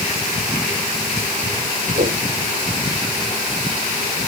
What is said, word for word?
(no speech)